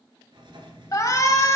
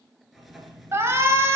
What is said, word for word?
Ba!